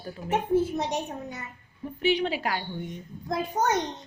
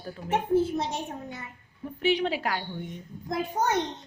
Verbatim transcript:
तर तुम्ही फ्रीज मध्ये ठेवणार. मग फ्रीज मध्ये काय होईल? बर्फ होईल.